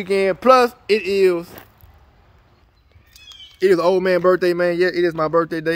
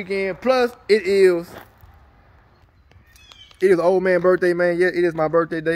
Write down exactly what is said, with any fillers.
Again, plus it is it is old man birthday, man. Yeah, it is my birthday day.